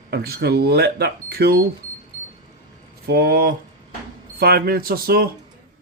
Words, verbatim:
I'm just going to let that cool for five minutes or so.